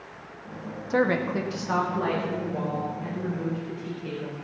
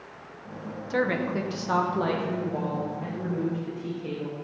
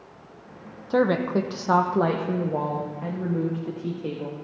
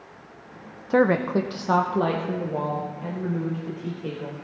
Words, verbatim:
The servant clicked a soft light from the wall and removed the tea table.